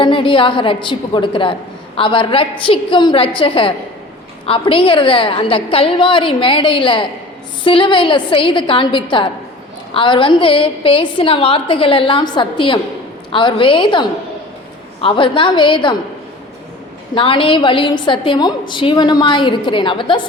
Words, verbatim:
உடனடியாக ரட்சிப்பு கொடுக்கிறார். அவர் ரட்சிக்கும் இரட்சகர் அப்படிங்கிறத அந்த கல்வாரி மேடையில் சிலுவையில் செய்து காண்பித்தார். அவர் வந்து பேசின வார்த்தைகள் எல்லாம் சத்தியம். அவர் வேதம், அவர் தான் வேதம். நானே வழியும் சத்தியமும் ஜீவனுமாய் இருக்கிறேன். அவர் தான்